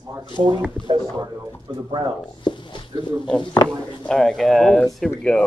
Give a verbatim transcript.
Cody Kessler for the Browns. All right, guys, here we go.